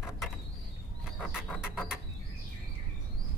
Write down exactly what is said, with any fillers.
(no speech)